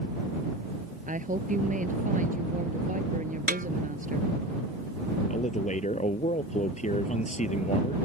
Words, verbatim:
I hope you mayn't find you warmed a viper in your bosom, master. A little later, a whirlpool appeared on the seething water.